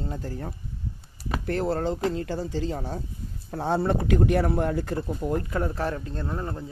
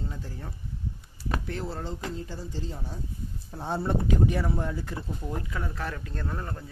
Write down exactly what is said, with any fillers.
என்ன தெரியும். இப்போயே ஓரளவுக்கு நீட்டாக தான் தெரியும். ஆனால் இப்போ நார்மலாக குட்டி குட்டியாக நம்ம அடுக்கு இருக்கும். இப்போ ஒயிட் கலர் கார் அப்படிங்கிறதுனால நான் கொஞ்சம்